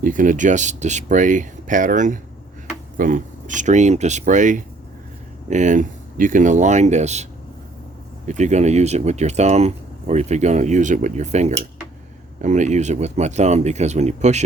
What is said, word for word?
You can adjust the spray pattern from stream to spray, and you can align this if you're going to use it with your thumb or if you're going to use it with your finger. I'm going to use it with my thumb because when you push it